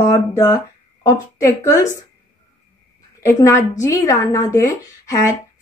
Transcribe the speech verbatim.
about the obstacles Eknath Ji Ranade had